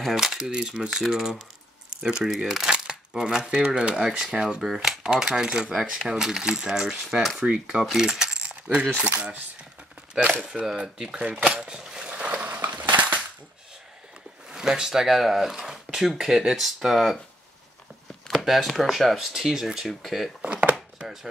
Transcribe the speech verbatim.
I have two of these Matsuo. They're pretty good. But my favorite are Excalibur. All kinds of Excalibur deep divers. Fat Freak, Guppy. They're just the best. That's it for the deep crane packs. Oops. Next, I got a tube kit. It's the Bass Pro Shops teaser tube kit. Sorry, it's hard.